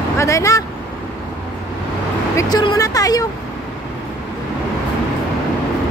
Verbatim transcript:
Aday na. Picture muna tayo.